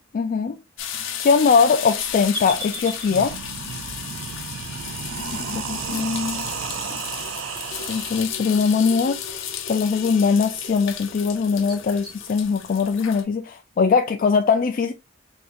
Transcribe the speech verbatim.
Ujú. ¿Qué honor ostenta Etiopía? Ceremonias que la segunda nación más antigua del mundo de tal existencia como religión oficial. Oiga, qué cosa tan difícil.